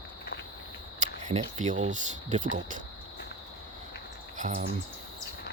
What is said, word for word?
and it feels difficult. Um,